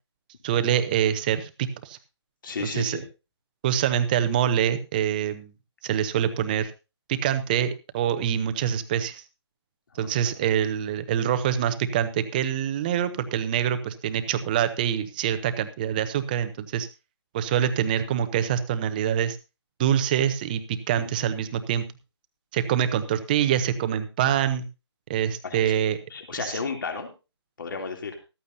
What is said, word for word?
suele eh, ser picos. Sí, sí, Entonces, sí. eh, justamente al mole eh, se le suele poner picante o, y muchas especies. Entonces, el, el rojo es más picante que el negro porque el negro pues tiene chocolate y cierta cantidad de azúcar. Entonces, pues suele tener como que esas tonalidades dulces y picantes al mismo tiempo. Se come con tortillas, se come en pan, Vale, este, o sea, se unta, ¿no? Podríamos decir.